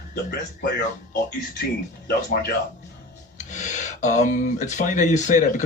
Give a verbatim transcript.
the best player on each team. That was my job. Um, it's funny that you say that because